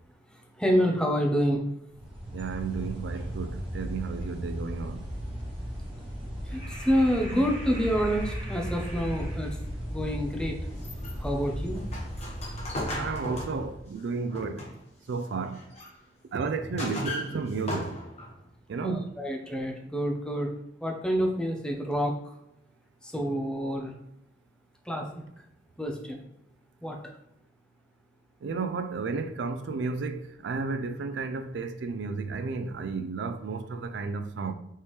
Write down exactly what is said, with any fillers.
Hey man, how are you doing? Yeah, I'm doing quite good. Tell me, how's your day going on? It's uh, good to be honest. As of now, it's going great. How about you? I'm also doing good so far. I was actually listening to some music, you know? Oh, right, right. Good, good. What kind of music? Rock, soul, classic, Western? What? You know what? When it comes to music, I have a different kind of taste in music. I mean, I love most of the kind of song.